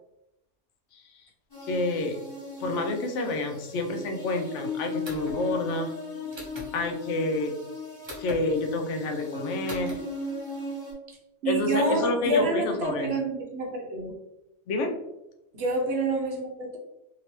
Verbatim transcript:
que por más bien que se vean, siempre se encuentran, ay, que estoy muy gorda, ay, que, que yo tengo que dejar de comer. Entonces, yo, eso es lo que yo opino sobre eso. Dime. Yo opino lo mismo que tú.